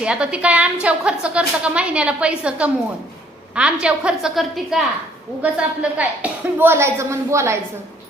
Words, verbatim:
आता ती काय आमच्यावर खर्च करतं का महिन्याला पैसे कमवून? आमच्यावर खर्च करते का? उगाच आपलं काय बोलायचं म्हणून बोलायचं.